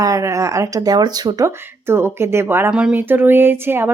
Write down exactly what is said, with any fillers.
আর আরেকটা দেওয়ার ছোট, তো ওকে দেবো। আর আমার মেয়ে তো রয়েছে, আবার